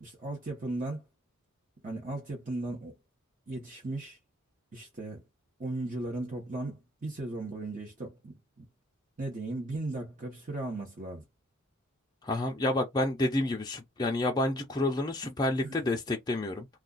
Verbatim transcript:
işte altyapından hani altyapından yetişmiş işte oyuncuların toplam bir sezon boyunca işte ne diyeyim bin dakika bir süre alması lazım. Aha, ya bak ben dediğim gibi süp- yani yabancı kuralını Süper Lig'de desteklemiyorum.